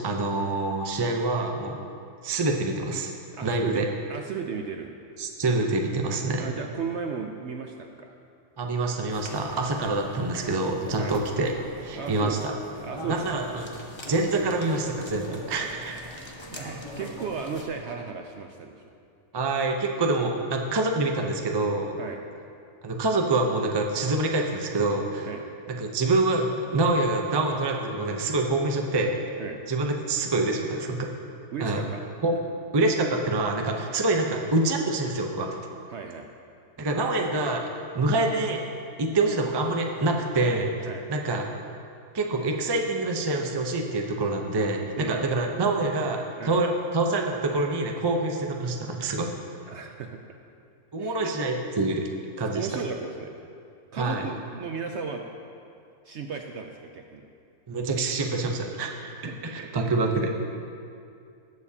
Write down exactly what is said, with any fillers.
あのー試合はもうすべて見てます。あ、ライブで。あ、すべて見てる。すべて見てますあ、じゃね。あ、この前も見ましたか？あ、見ました、見ました。朝からだったんですけど、ちゃんはい。と起きてあ、見ました。そうですか。あ、そうですか。だから、前座から見ましたか、全部。結構あの試合ハラハラしましたでしはい、結構でも、なんか家族で見たんですけど、ょ。はい。あの家族はもうなんか静まり返ってるんですけど、はい。なんか自分は直哉がダウンを取られてもなんかすごい興奮しちゃって、はい。自分だけすごい嬉しかったです。なんか、はい。嬉しかった。ほ嬉しかったっていうのは、なんかすごいなんか打ち合ってほしいんですよ、僕は。はいはい。なんか直哉が無敗で行ってほしいのは僕あんまりなくて、はい。なんか結構エキサイティングな試合をしてほしいっていうところなんで、なんかだから直哉がはい。倒れ倒されたところに、ね、興奮してました、なんかすごい。おもろい試合っていう感じで面した。白かったですね。家族はの皆さんは心配してたんですか、逆に？い。めちゃくちゃ心配しました。バクバクで。